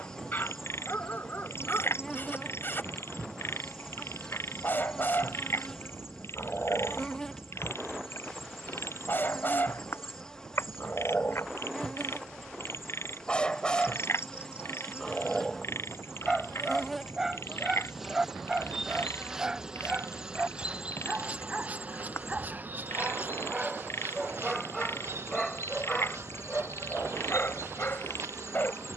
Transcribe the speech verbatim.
(no speech)